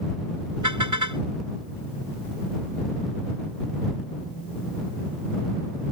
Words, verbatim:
(no speech)